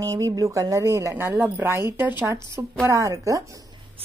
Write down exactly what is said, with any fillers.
Navy blue கலரே இல்லை, நல்ல பிரைட்டர் சார்ட், சூப்பராக இருக்குது.